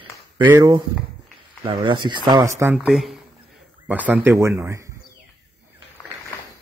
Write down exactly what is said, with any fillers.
pero la verdad sí está bastante, bastante bueno, eh.